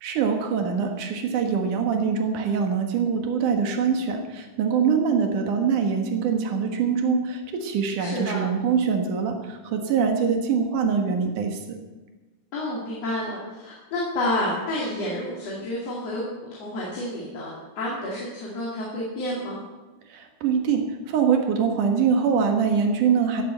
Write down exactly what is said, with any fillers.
是有可能的，持续在有氧环境中培养呢经过多代的筛选，能够慢慢的得到耐盐性更强的菌株。这其实啊就是人是的，工选择了，和自然界的进化呢原理类似。哦，明白了。那把耐盐乳生菌放回普通环境里呢，它们的生存状态会变吗？不一定，放回普通环境后啊，耐盐菌呢还